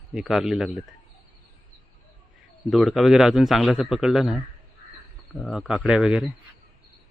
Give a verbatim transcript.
हे कारली लागलेत. दोडका वगैरे अजून चांगला असं पकडला ना, काकड्या वगैरे